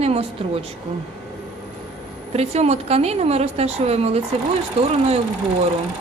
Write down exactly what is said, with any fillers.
Строчку. При цьому тканину ми розташуємо лицевою стороною вгору.